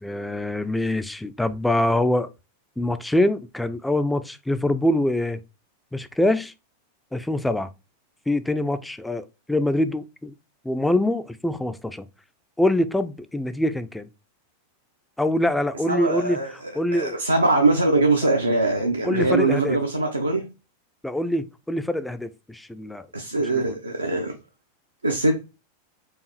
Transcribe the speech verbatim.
آه ماشي. طب آه، هو الماتشين كان اول ماتش ليفربول وبشكتاش ألفين وسبعة، في تاني ماتش آه ريال مدريد و- ومالمو ألفين وخمستاشر. قول لي طب النتيجة كان كام؟ او لا لا لا، قول لي قول لي سبعة قول لي سبعة مثلا جابوا س- قول لي فرق ريال مدريد جابوا الاهداف. سبعة تجوان. لا قول لي قول لي فرق الاهداف، مش ال... الس- مش الجون. الست